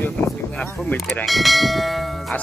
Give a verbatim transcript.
आपको मिलते रहेंगे।